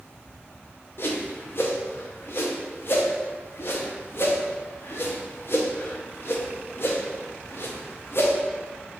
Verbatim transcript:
(no speech)